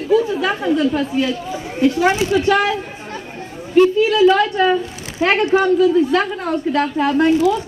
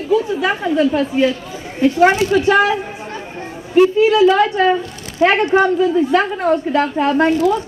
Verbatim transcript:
Gute Sachen sind passiert. Ich freue mich total, wie viele Leute hergekommen sind, sich Sachen ausgedacht haben. Mein Groß